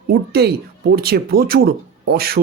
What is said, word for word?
উঠতেই পড়ছে প্রচুর অশ্ব।